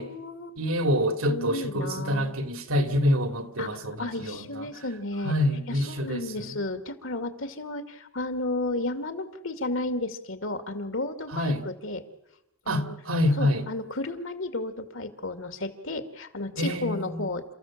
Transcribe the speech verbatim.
家をちょっといい植物だらなけにしたい夢を持ってます。同あ、あ、一じような。緒ですね。はい、いや、一緒そうなんでです。す。だから私は、あの、山登りじゃないんですけど、あの、ロードバイはい。クで、あの、あ、はい、そう、あはい。の、車にロードバイクを乗せて、あの、地方のええ、方